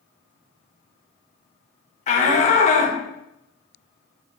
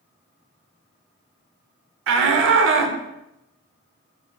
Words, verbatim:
(no speech)